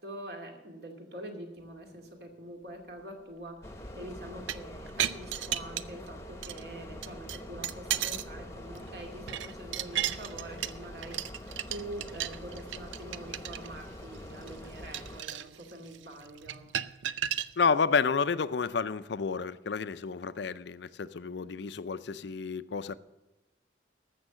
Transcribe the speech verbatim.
è del tutto legittimo, nel senso che comunque è casa tua, e diciamo che capisco anche il fatto che cioè, la procura possa pensare che ok, ti sto facendo un favore, quindi magari tu eh, potresti un attimo riformarti dalle mie regole, non so se mi sbaglio. No, vabbè, non lo vedo come fargli un favore, perché alla fine siamo fratelli, nel senso abbiamo diviso qualsiasi cosa